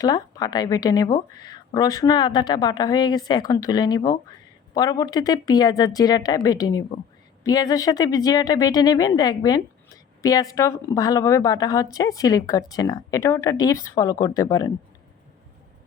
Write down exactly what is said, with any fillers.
মশলা পাটায় বেটে নেব। রসুন আর আদাটা বাটা হয়ে গেছে, এখন তুলে নিব। পরবর্তীতে পেঁয়াজ আর জিরাটা বেটে নেব। পেঁয়াজের সাথে জিরাটা বেটে নেবেন, দেখবেন পেঁয়াজটাও ভালোভাবে বাটা হচ্ছে, স্লিপ কাটছে না। এটাও একটা টিপস ফলো করতে পারেন।